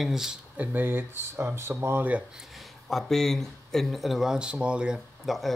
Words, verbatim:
In me, it's um, Somalia. I've been in and around Somalia, that area.